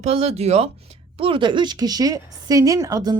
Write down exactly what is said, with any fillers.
kapalı diyor. Burada üç kişi senin adına